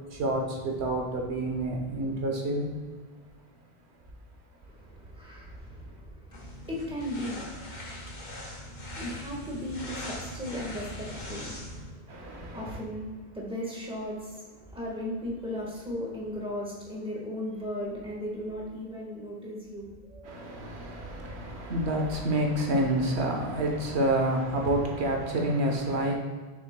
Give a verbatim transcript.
shots without uh, being uh, intrusive. It can be. You have to be subtle and respectful. Often, the best shots are when people are so engrossed in their own world and they do not even notice you. That makes sense. Uh, it's uh, about capturing a slight